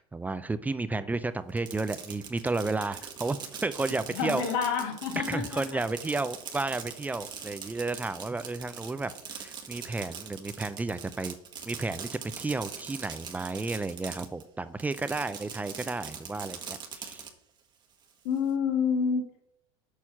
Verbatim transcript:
แต่ว่าคือพี่มีแผนที่ไปเที่ยวต่างประเทศเยอะแหละมีมีตลอดเวลาเพราะว่าคนอยากไปเที่ยว คนอยากไปเที่ยวว่ากันไปเที่ยวเลยที่จะถามว่าแบบเออทางนู้นแบบมีแผนหรือมีแผนที่อยากจะไปมีแผนที่จะไปเที่ยวที่ไหนไหมอะไรอย่างเงี้ยครับผมต่างประเทศก็ได้ในไทยก็ได้หรือว่าอะไรเงี้ยอืม